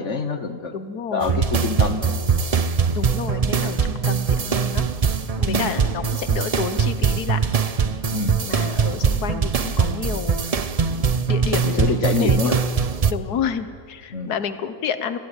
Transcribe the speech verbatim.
Đấy, nó gần gần Đúng rồi, ở cái khu trung tâm. đúng rồi, nên ở trung tâm tiện hơn đó. Với cả nó cũng sẽ đỡ tốn chi phí đi lại. Ừm, Mà ở xung quanh thì cũng có nhiều địa điểm Cái để chỗ để mình có trải thể nghiệm đi. đúng rồi. Ừm. Mà mình cũng tiện ăn